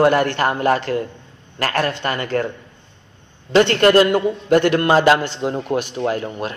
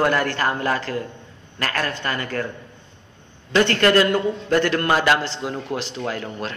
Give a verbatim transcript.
ወላዲት አምላክ ናዕረፍታ ነገር በቲ ከደንቁ በትድማ ዳመስገኑ ኮስቱ ዋይሎም ወር